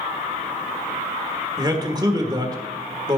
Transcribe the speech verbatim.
He had concluded that